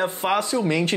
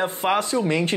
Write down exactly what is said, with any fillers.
facilmente